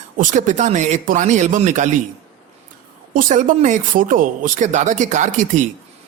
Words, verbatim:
उसके पिता ने एक पुरानी एल्बम निकाली। उस एल्बम में एक फोटो उसके दादा की कार की थी